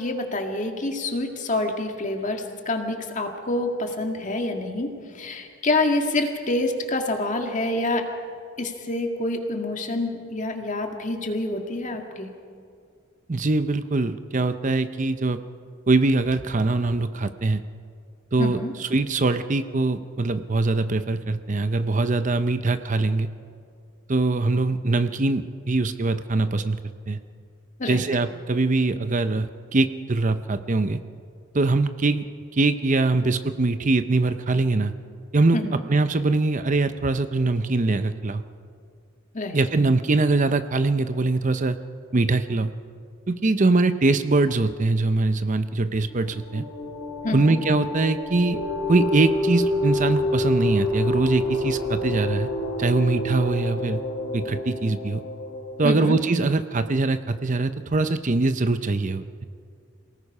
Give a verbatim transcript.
ये बताइए कि स्वीट सॉल्टी फ्लेवर्स का मिक्स आपको पसंद है या नहीं? क्या ये सिर्फ़ टेस्ट का सवाल है या इससे कोई इमोशन या याद भी जुड़ी होती है आपकी? जी, बिल्कुल। क्या होता है कि जब कोई भी अगर खाना-वाना हम लोग खाते हैं, हुँ, तो हुँ। स्वीट सॉल्टी को मतलब बहुत ज़्यादा प्रेफ़र करते हैं। अगर बहुत ज़्यादा मीठा खा लेंगे, तो हम लोग नमकीन भी उसके बाद खाना पसंद करते हैं। जैसे राइट। आप कभी भी अगर केक ज़रूर आप खाते होंगे, तो हम केक केक या हम बिस्कुट मीठी इतनी बार खा लेंगे ना, कि हम हुँ, लोग अपने हुँ। आप से बोलेंगे, "अरे यार! थोड़ा-सा कुछ नमकीन ले आकर खिलाओ।" या राइट। फिर नमकीन अगर ज़्यादा खा लेंगे तो बोलेंगे थोड़ा-सा मीठा खिलाओ। क्योंकि जो हमारे टेस्ट बड्स होते हैं, जो हमारी ज़ुबान की जो टेस्ट बड्स होते हैं, हुँ, उनमें क्या हुँ। होता है कि कोई एक चीज़ इंसान को पसंद नहीं आती। अगर रोज़ एक ही चीज़ खाते जा रहा है, चाहे वो मीठा हो या फिर कोई खट्टी चीज़ भी हो, तो हुँ, अगर वो हुँ। चीज़ अगर खाते जा रहा है, खाते जा रहा है तो थोड़ा-सा चेंजेस ज़रूर चाहिए होते हैं।